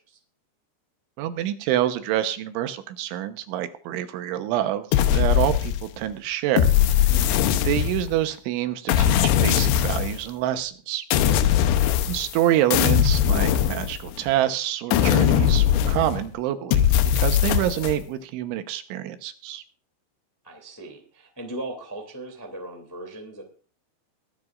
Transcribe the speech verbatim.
Well, many tales address universal concerns like bravery or love that all people tend to share. They use those themes to teach basic values and lessons. And story elements like magical tests or journeys are common globally because they resonate with human experiences. I see. And do all cultures have their own versions of